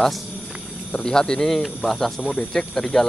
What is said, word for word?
Terlihat ini basah semua becek dari jalan.